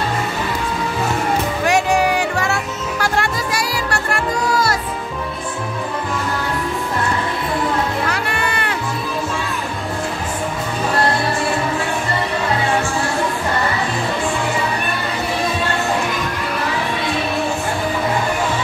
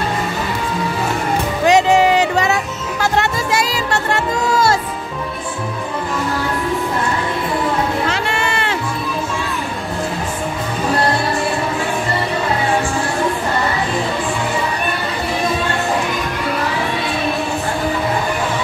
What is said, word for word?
Wede, dua ratus, empat ratus Yain, empat ratus. Mana?